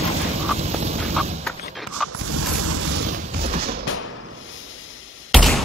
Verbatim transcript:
(no speech)